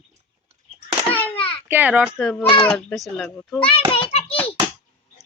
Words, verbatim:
কে rod বেশি লাগবো তো